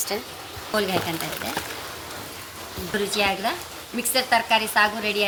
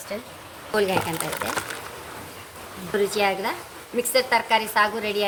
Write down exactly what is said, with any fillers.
ಹೋಳಿಗೆ ಹಾಕಂತ ಇದೆ ರುಚಿಯಾಗಿದ ಮಿಕ್ಸರ್ ತರಕಾರಿ ಸಾಗು ರೆಡಿ